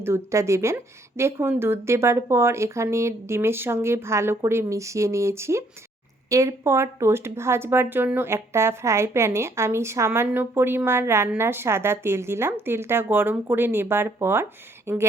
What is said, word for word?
দুধটা দেবেন। দেখুন দুধ দেবার পর এখানে ডিমের সঙ্গে ভালো করে মিশিয়ে নিয়েছি। এরপর টোস্ট ভাজবার জন্য একটা ফ্রাই প্যানে আমি সামান্য পরিমাণ রান্নার সাদা তেল দিলাম। তেলটা গরম করে নেবার পর